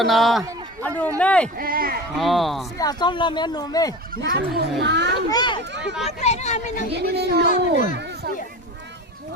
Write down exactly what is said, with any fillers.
na anu me oh si atom la me anu me ni anu